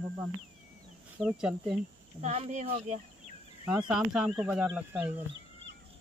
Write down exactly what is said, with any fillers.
चलो चलते हैं, शाम भी हो गया। हाँ शाम शाम को बाजार लगता है इधर।